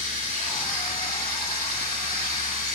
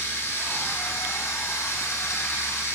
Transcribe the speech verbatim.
(no speech)